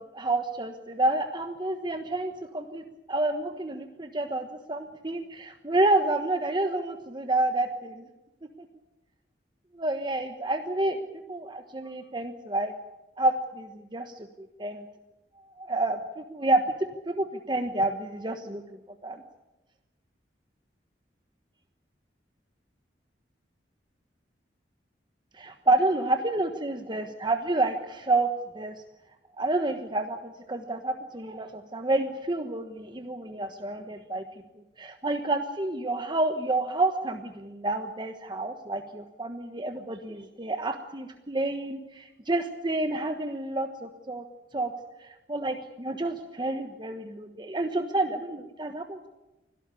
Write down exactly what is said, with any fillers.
house chores too. They're like, I'm busy, I'm trying to complete, oh, I'm working on a project or do something. Whereas I'm not, I just don't want to do that other thing. So yeah, it's actually, people actually tend to like act busy just to pretend. Uh, people, yeah, people, people pretend they are busy just to look important. But I don't know. Have you noticed this? Have you like felt this? I don't know if it has happened because it has happened to me lots of time where you feel lonely even when you are surrounded by people. Like you can see your house, your house can be the loudest house, like your family, everybody is there, active, playing, just saying, having lots of talk, talks. But like you're just very, very lonely. And sometimes I don't know, it has happened.